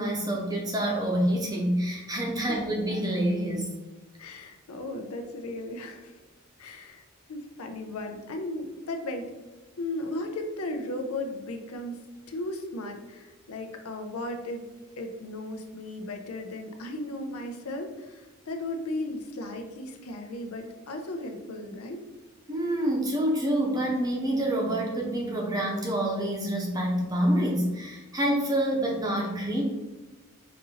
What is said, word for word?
My circuits are overheating, and that would be hilarious. Oh, that's really that's funny one. And but wait, hmm, what if the robot becomes too smart? Like, uh, what if it knows me better than I know myself? That would be slightly scary, but also helpful, right? Hmm, true, true, but maybe the robot could be programmed to always respect the boundaries. Helpful but not creepy.